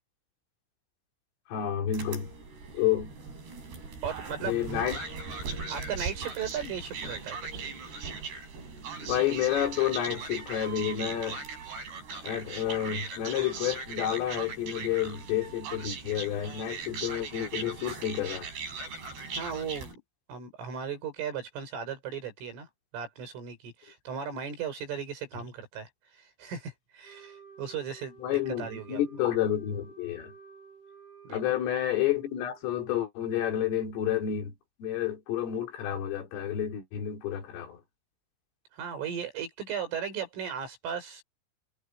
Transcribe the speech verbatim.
हाँ बिल्कुल। तो और ये मतलब नाइट। आपका नाइट शिफ्ट रहता है, डे शिफ्ट रहता है कुछ? भाई मेरा तो नाइट शिफ्ट है अभी। मैं एट, अ, मैंने रिक्वेस्ट डाला है कि मुझे डे शिफ्ट दिया जाए, नाइट शिफ्ट में मुझे सूट नहीं कर रहा। हाँ वो हम हमारे को क्या है, बचपन से आदत पड़ी रहती है ना रात में सोने की, तो हमारा माइंड क्या उसी तरीके से काम करता है। उस वजह से भाई दिक्कत आ रही होगी नींद तो आपको। जरूरी होती है यार। अगर बिल्कुल। मैं एक दिन ना सोऊं तो मुझे अगले दिन पूरा नींद, मेरा पूरा मूड खराब हो जाता है, अगले दिन भी पूरा खराब हो। हाँ वही है, एक तो क्या होता है ना कि अपने आसपास